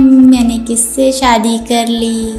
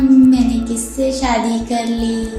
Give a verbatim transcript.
मैंने किससे शादी कर ली।